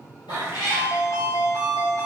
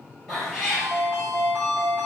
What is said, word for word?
(no speech)